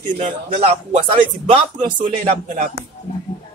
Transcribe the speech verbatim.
dans la cour. Ça veut dire, ban prend soleil, la prend la pluie.